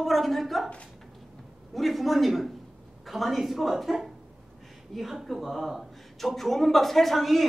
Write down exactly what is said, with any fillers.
처벌하긴 할까? 우리 부모님은 가만히 있을 것 같아? 이 학교가, 저 교문박 세상이